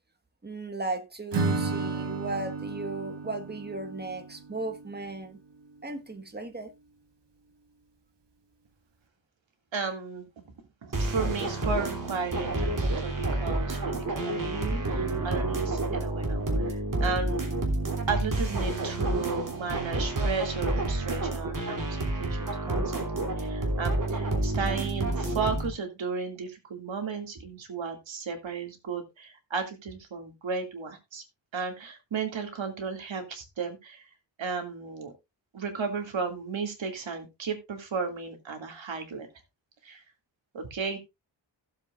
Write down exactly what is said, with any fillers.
Mm, like to see what you will be your next movement and things like that. Um, for me, sport quite important because physically, at least, uh, we know, and athletes need to manage pressure, frustration, and expectations constantly. Um, staying focused during difficult moments is what separates good athletes from great ones. And mental control helps them um, recover from mistakes and keep performing at a high level. Okay,